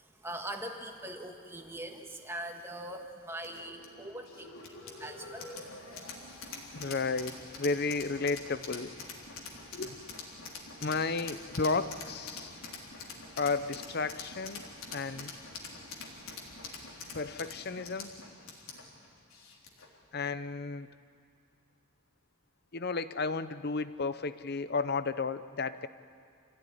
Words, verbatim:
uh, other people opinions and uh, my overthinking as well. Right, very relatable. My blocks are distraction and perfectionism, and you know, like I want to do it perfectly or not at all. That kind.